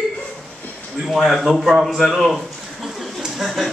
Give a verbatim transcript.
We won't have no problems at all.